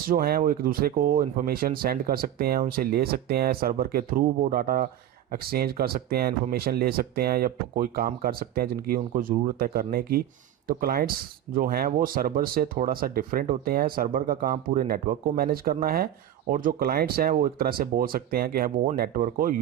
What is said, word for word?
जो हैं वो एक दूसरे को इन्फॉर्मेशन सेंड कर सकते हैं, उनसे ले सकते हैं, सर्वर के थ्रू वो डाटा एक्सचेंज कर सकते हैं, इन्फॉर्मेशन ले सकते हैं या कोई काम कर सकते हैं जिनकी उनको ज़रूरत है करने की। तो क्लाइंट्स जो हैं वो सर्वर से थोड़ा सा डिफरेंट होते हैं। सर्वर का काम पूरे नेटवर्क को मैनेज करना है और जो क्लाइंट्स हैं वो एक तरह से बोल सकते हैं कि वो नेटवर्क को